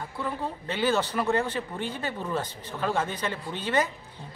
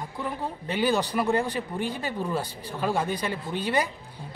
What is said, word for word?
ठाकुर को डेली दर्शन करने से पुरी जी पुरी आसवे सकाल गाधे सारे पुरी जी